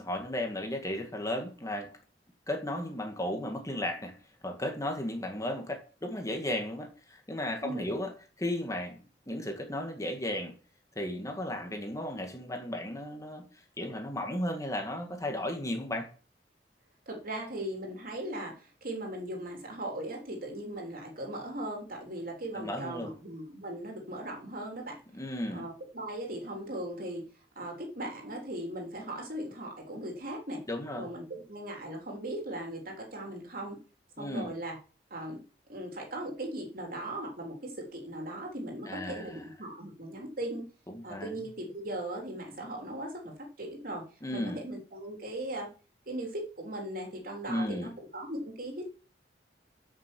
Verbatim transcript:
họ nó đem lại cái giá trị rất là lớn là kết nối những bạn cũ mà mất liên lạc nè, rồi kết nối thêm những bạn mới một cách đúng là dễ dàng luôn á. Nhưng mà không hiểu á, khi mà những sự kết nối nó dễ dàng thì nó có làm cho những mối quan hệ xung quanh bạn nó nó kiểu là nó mỏng hơn hay là nó có thay đổi gì nhiều không bạn? Thực ra thì mình thấy là khi mà mình dùng mạng xã hội á, thì tự nhiên mình lại cởi mở hơn, tại vì là cái vòng Mở hơn tròn luôn. mình nó được mở rộng hơn đó bạn. Ừm, Ờ, trước đây á, thì thông thường thì ờ, kết bạn á, thì mình phải hỏi số điện thoại của người khác nè, đúng rồi. rồi mình cũng ngại ngại là không biết là người ta có cho mình không, xong Ừm, rồi là ờ, ừ, phải có một cái dịp nào đó hoặc là một cái sự kiện nào đó thì mình mới có thể là điện à, thoại hoặc là nhắn tin. cũng Ờ, tuy phải. nhiên thì bây giờ á, thì mạng xã hội nó quá sức là phát triển rồi, mình có Ừm, thể mình xem cái ờ, cái new feed của mình nè, thì trong đó thì nó ừm. cũng có những cái hit